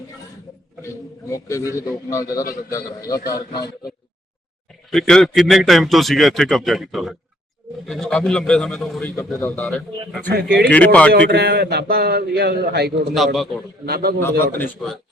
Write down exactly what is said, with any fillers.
ਮੌਕੇ ਦੇ ਵੀ ਲੋਕ ਨਾਲ ਜਗ੍ਹਾ ਦਾ ਕਬਜ਼ਾ ਕਰਾਏਗਾ ਤਾਰਕ ਨਾਲ। ਇਹ ਕਿੰਨੇ ਟਾਈਮ ਤੋਂ ਸੀਗਾ ਇੱਥੇ ਕਬਜ਼ਾ ਕੀਤਾ ਹੋਇਆ? ਕਾਫੀ ਲੰਬੇ ਸਮੇਂ ਤੋਂ ਪੂਰੀ ਕਬਜ਼ਾ ਚੱਲਦਾ ਆ ਰਿਹਾ। ਕਿਹੜੀ ਪਾਰਟੀ? ਨਾਭਾ ਜਾਂ high court? Nabha court. Nabha court.